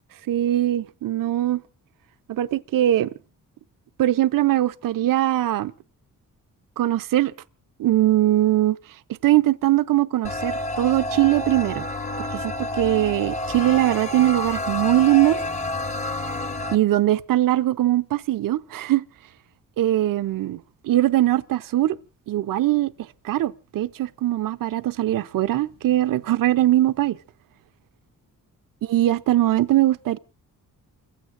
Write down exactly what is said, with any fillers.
Sí, no. Aparte que, por ejemplo, me gustaría conocer, mm, estoy intentando como conocer todo Chile primero, porque siento que Chile la verdad tiene lugares muy lindos y donde es tan largo como un pasillo, em, ir de norte a sur igual es caro. De hecho, es como más barato salir afuera que recorrer el mismo país. Y hasta el momento me gustaría...